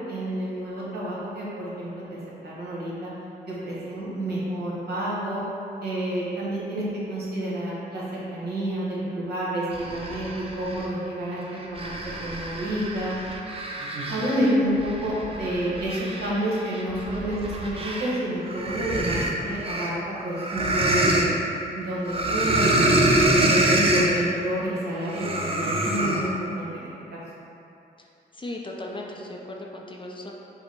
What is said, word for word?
en el nuevo trabajo que, por ejemplo, te aceptaron ahorita, te ofrecen mejor pago, eh, también tienes que considerar la cercanía de los lugares, si realmente cómodo es llegar a este trabajo que tienes ahorita. Háblame un poco de esos cambios que no solamente son tuyos, sino todo lo demás que abarca, pues, un rol donde tú, pues, eh, por ejemplo, el salario también es muy importante en este caso. Sí, totalmente, estoy de acuerdo contigo. Esos son